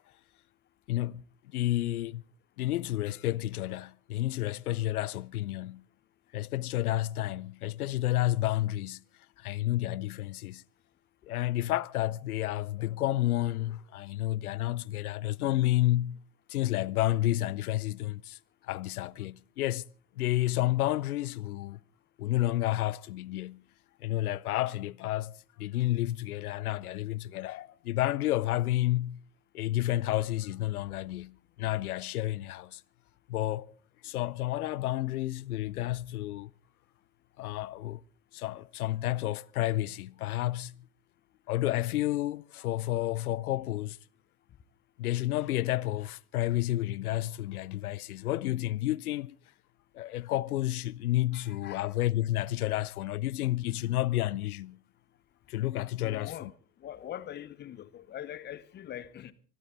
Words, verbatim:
You know, the they need to respect each other. They need to respect each other's opinion, respect each other's time, respect each other's boundaries, and you know their differences. And the fact that they have become one and you know they are now together does not mean things like boundaries and differences don't have disappeared. Yes, they some boundaries will will no longer have to be there. You know, like perhaps in the past they didn't live together, now they are living together. The boundary of having a different houses is no longer there. Now they are sharing a house. But some some other boundaries with regards to uh some some types of privacy, perhaps. Although I feel for for for couples, there should not be a type of privacy with regards to their devices. What do you think? Do you think uh, a couple should need to avoid looking at each other's phone, or do you think it should not be an issue to look at each Number other's phone? one, what, what are you looking at your cup? I like. I feel like